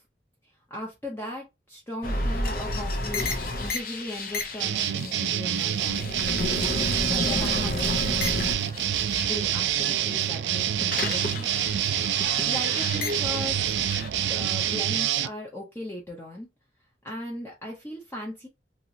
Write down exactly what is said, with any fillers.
After that strong tea or coffee usually ends up turning into a nightmare. And then I have some doing activities that make me feel. Lighter teas or uh, blends are okay later on, and I feel fancy